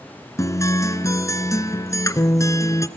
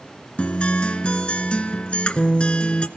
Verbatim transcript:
(no speech)